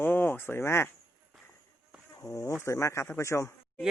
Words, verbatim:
โอ้สวยมากโอ้สวยมากครับท่านผู้ชม